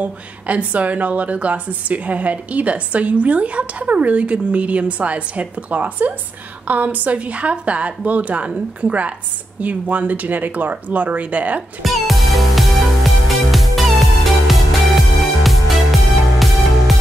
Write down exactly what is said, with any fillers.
and so not a lot of glasses suit her head either. So you really have to have a really good medium-sized head for glasses. Um, so if you have that, well done, congrats, you won the genetic lottery there.